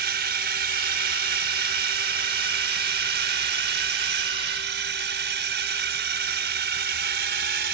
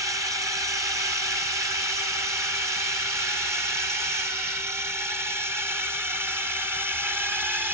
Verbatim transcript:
(no speech)